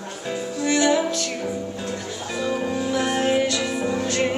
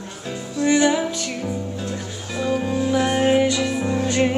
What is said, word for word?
without you.